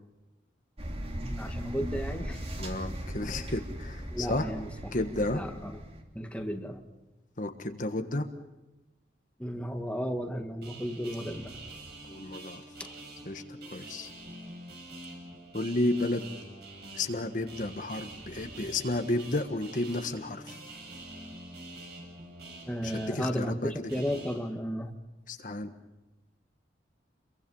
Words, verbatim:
عشان غدة يعني. اه كده كده لا صح. يعني صح. كبدة لا ها؟ غلط. الكبد ده. هو الكبدة غدة. أمم، هو اه واضح ان هم كل دول غدد بقى. أول مرة أعرف. قشطة كويس. قول لي بلد اسمها بيبدأ بحرف ب- اسمها بيبدأ وينتهي بنفس الحرف. مش هديك اه آه، ده ما اختيارات بقى عنديش كده. اختيارات طبعا اه. استحالة.